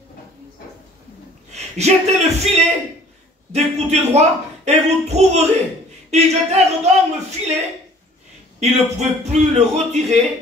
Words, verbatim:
Jetez le filet des côtés droits et vous trouverez. Ils jetèrent donc le filet. Ils ne pouvaient plus le retirer.